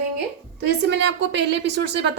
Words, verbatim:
तो जैसे मैंने आपको पहले एपिसोड से बता